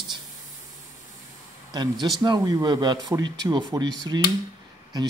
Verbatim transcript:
And just now we were about forty-two or forty-three, and you